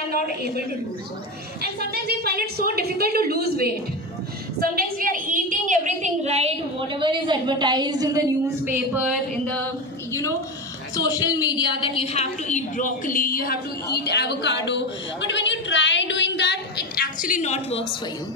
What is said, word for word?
are not able to do so. And sometimes we find it so difficult to lose weight. Sometimes we are eating everything right, whatever is advertised in the newspaper, in the, you know, social media, that you have to eat broccoli, you have to eat avocado. But when you try doing that, it actually not works for you.